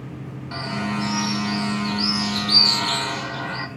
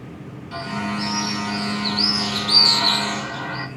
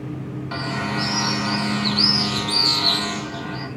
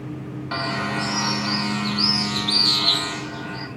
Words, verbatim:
(no speech)